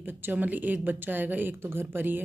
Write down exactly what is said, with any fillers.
बच्चा मतलब एक बच्चा आएगा, एक तो घर पर ही है।